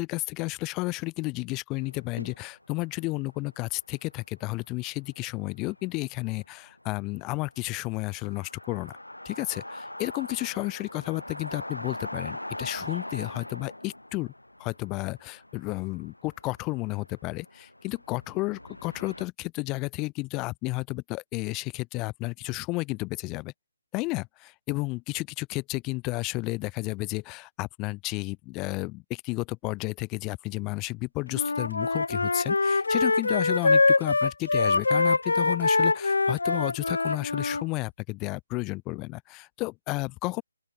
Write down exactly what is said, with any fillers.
কাছ থেকে আসলে সরাসরি কিন্তু জিজ্ঞেস করে নিতে পারেন যে, "তোমার যদি অন্য কোনো কাজ থেকে থাকে তাহলে তুমি সেদিকে সময় দিও। কিন্তু এখানে আম আমার কিছু সময় আসলে নষ্ট করো না।" ঠিক আছে? এরকম কিছু সরাসরি কথাবার্তা কিন্তু আপনি বলতে পারেন। এটা শুনতে হয়তোবা একটু হয়তোবা রম কোট কঠোর মনে হতে পারে। কিন্তু কঠোর কঠোরতার ক্ষেত্রে জায়গা থেকে কিন্তু আপনি হয়তোবা তা এ সেক্ষেত্রে আপনার কিছু সময় কিন্তু বেঁচে যাবে। তাই না? এবং কিছু, কিছু ক্ষেত্রে কিন্তু আসলে দেখা যাবে যে আপনার যেই আ ব্যক্তিগত পর্যায় থেকে যে আপনি যে মানসিক বিপর্যস্ততার মুখোমুখি হচ্ছেন, সেটাও কিন্তু আসলে অনেকটুকু আপনার কেটে আসবে। কারণ আপনি তখন আসলে হয়তোবা অযথা কোনো আসলে সময় আপনাকে দেয়া প্রয়োজন পড়বে না। তো আ কখনো